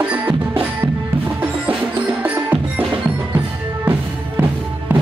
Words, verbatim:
(no speech)